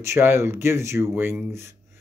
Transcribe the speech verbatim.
child gives you wings